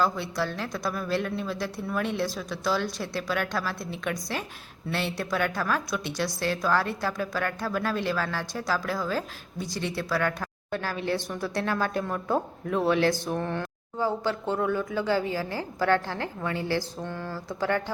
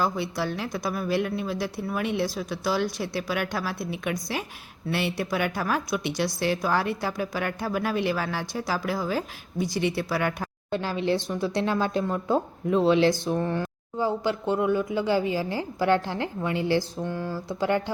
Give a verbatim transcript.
હોય તલને તો તમે વેલણની મદદથી વણી લેશો તો તલ છે તે પરાઠામાંથી નીકળશે નહીં, તે પરાઠામાં ચોટી જશે। તો આ રીતે આપણે પરાઠા બનાવી લેવાના છે। તો આપણે હવે બીજી રીતે પરાઠા બનાવી લેશું। તો તેના માટે મોટો લુવો લેશું, લુવા ઉપર કોરો લોટ લગાવી અને પરાઠાને વણી લેશું। તો પરાઠા